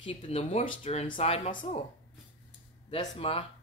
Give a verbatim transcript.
keeping the moisture inside my soil. That's my